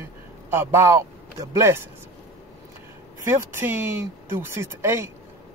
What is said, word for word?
about the blessings. fifteen through sixty-eight